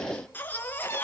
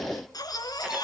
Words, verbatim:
(no speech)